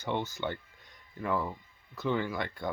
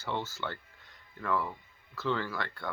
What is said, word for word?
toast, like, you know, including like uh,